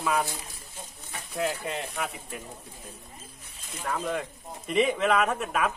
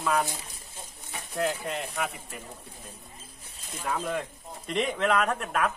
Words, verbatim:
ประมาณแค่แค่ห้าสิบเซนหกสิบเซนฉีดน้ำเลยทีนี้เวลาถ้าเกิดน้ำ